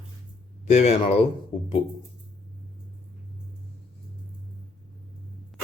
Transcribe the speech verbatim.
தேவையான அளவு உப்பு.